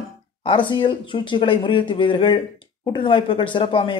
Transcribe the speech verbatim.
அரசியல் சூழ்ச்சிகளை முறியடித்து விடுவீர்கள். கூட்டணி வாய்ப்புகள் சிறப்பாக அமைய